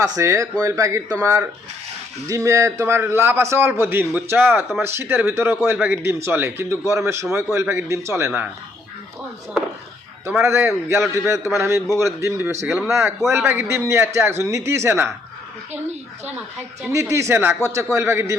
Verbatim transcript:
আছে কোয়েল পাখির তোমার ডিমে তোমার লাভ আছে অল্প দিন বুঝছো তোমার শীতের ভিতরে কোয়েল পাখির ডিম চলে কিন্তু গরমের সময় কোয়েল পাখির ডিম চলে না তোমার যে গেল টিপে তোমার আমি বগুড়ার ডিম দিবে গেলাম না কোয়েল পাখির ডিম নিয়ে আসছে একজন নীতিছে না নীতিছে না করছে কোয়েল পাখির ডিম